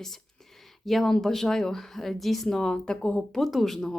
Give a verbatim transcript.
Я вам бажаю дійсно такого потужного